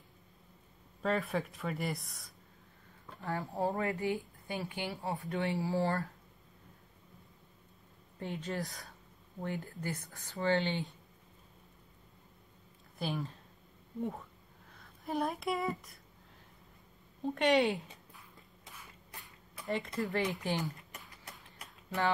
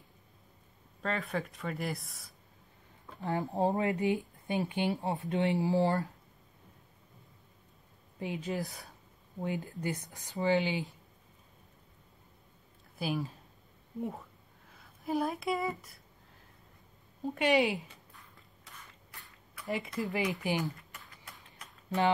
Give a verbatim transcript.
perfect for this. I'm already thinking of doing more pages with this swirly thing. Ooh, I like it. Okay, activating. Now